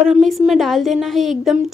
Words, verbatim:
और हमें इसमें डाल देना है एकदम